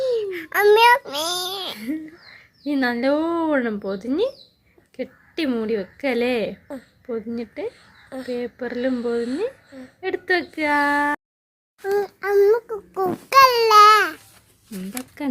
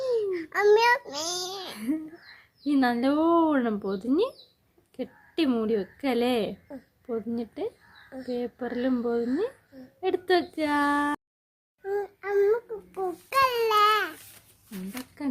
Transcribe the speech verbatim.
ഈ നല്ലോണം പൊതിഞ്ഞ് കെട്ടി മൂടി വെക്കല്ലേ. പൊതിഞ്ഞിട്ട് പേപ്പറിലും പൊതിഞ്ഞ് എടുത്ത് വെക്കുക. എന്തൊക്കെ